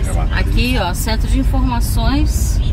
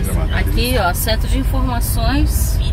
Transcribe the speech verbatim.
Aqui, ó, centro de informações